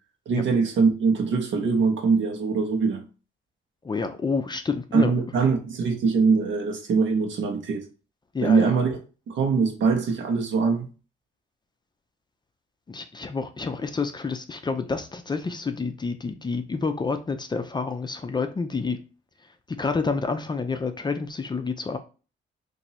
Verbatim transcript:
Bringt Ja. ja nichts, wenn du unterdrückst, weil irgendwann kommen die ja so oder so wieder. Oh ja, oh, stimmt. Ja. Dann dann ist richtig in, äh, das Thema Emotionalität. Wenn Ja, die ja. einmal richtig kommen, das ballt sich alles so an. Ich, ich habe auch, ich hab auch echt so das Gefühl, dass ich glaube, das tatsächlich so die, die, die, die übergeordnetste Erfahrung ist von Leuten, die, die gerade damit anfangen, in ihrer Trading-Psychologie zu